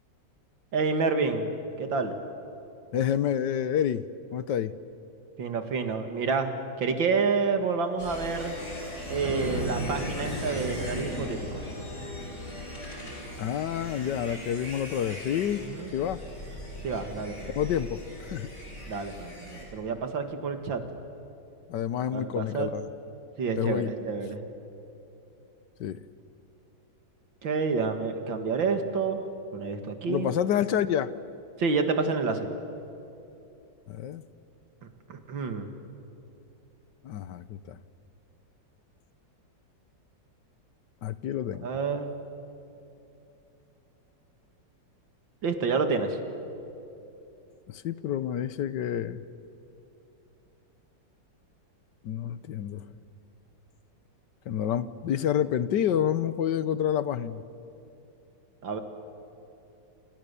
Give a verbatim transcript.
Hey Mervin, ¿qué tal? Déjeme, eh, Eri, ¿cómo está ahí? Fino, fino. Mira, quería que volvamos a ver eh, la página esta de escenarios hipotéticos. Ah, ya, la que vimos la otra vez. Sí, sí Ujú. va. Sí, va, Tengo dale, tiempo. dale. Te lo voy a pasar aquí por el chat. Además es muy Al cómica la pasar. Sí, es de chévere, es jueguito. chévere. Sí. Ok, déjame cambiar esto, poner esto ¿Lo aquí. pasaste al chat ya? Sí, ya te pasé el enlace. A ver. Ajá, aquí está. Aquí lo tengo. Ah, listo, ya lo tienes. Sí, pero me dice que no entiendo. Que no lo han- dice arrepentido, no hemos podido encontrar la página. A ver.